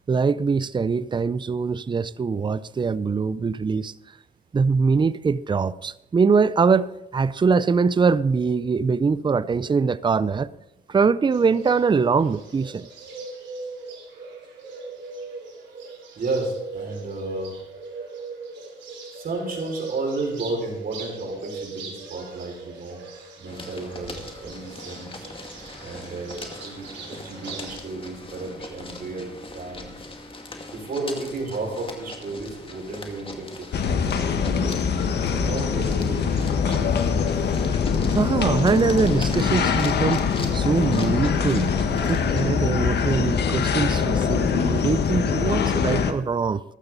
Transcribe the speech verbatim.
Like we study time zones just to watch their global release the minute it drops. Meanwhile, our actual assignments were be- begging for attention in the corner. Productive went on a long vacation. Yes, and uh, some shows always brought important topics into the spotlight, you know, mental health, emissions, and uh, achieve- achievement stories, corruption, real crimes. Before O T T, half of the stories wouldn't even get exposed unless, you know, they were inspiring directly. Ah, and then the discussions become so meaningful. It carried emotional questions without making what's right or wrong.